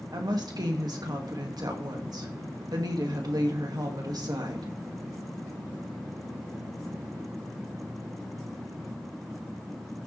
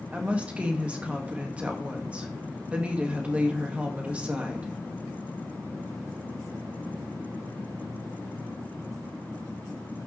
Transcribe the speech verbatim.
I must gain his confidence at once. Anita had laid her helmet aside.